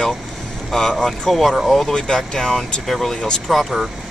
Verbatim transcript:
Uh, on Coldwater all the way back down to Beverly Hills proper.